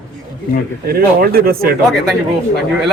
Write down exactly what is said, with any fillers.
Anyway, all the best. Okay, thank you, bro. Thank you.